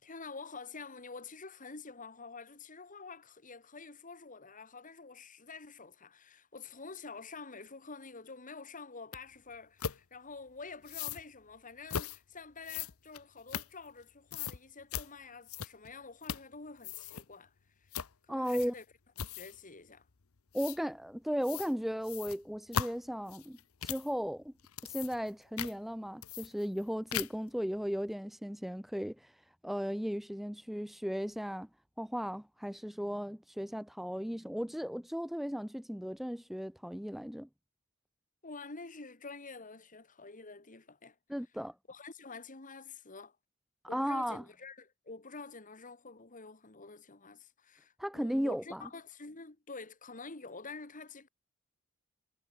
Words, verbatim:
天呐，我好羡慕你！我其实很喜欢画画，就其实画画可也可以说是我的爱好，但是我实在是手残。我从小上美术课那个就没有上过八十分儿，然后我也不知道为什么，反正像大家就是好多照着去画的一些动漫呀什么样的，我画出来都会很奇怪，可能还是哦，得专门学习一下。我感，对，我感觉我我其实也想之后现在成年了嘛，就是以后自己工作以后有点闲钱，可以呃业余时间去学一下画画，还是说学一下陶艺什么。我之我之后特别想去景德镇学陶艺来着。哇，那是专业的学陶艺的地方呀！是的。我很喜欢青花瓷，我不知道景德啊，镇，我不知道景德镇会不会有很多的青花瓷。它肯定嗯，我知道有吧。的其实对，可能有，但是它其